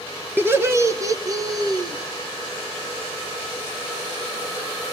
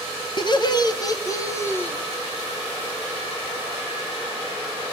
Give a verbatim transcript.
(no speech)